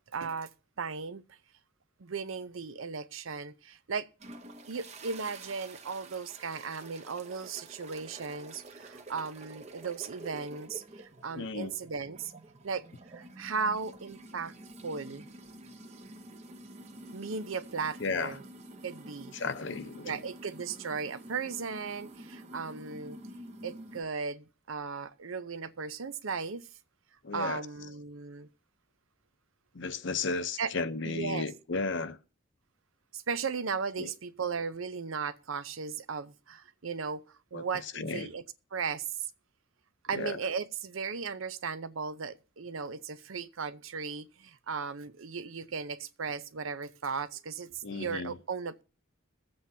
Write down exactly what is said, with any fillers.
uh, time winning the election. Like, you imagine all those kind I mean all those situations, um those events, um Mm. incidents, like how impactful media Yeah, platform could be, exactly. right? It could destroy a person, um it could uh ruin a person's life, Yes. um Businesses eh, can be, yes. yeah. Especially nowadays, people are really not cautious of, you know, What they what they say. express. I mean, Yeah. i- it's very understandable that, you know, it's a free country. Um, you, you can express whatever thoughts because it's your o- hmm own opinion.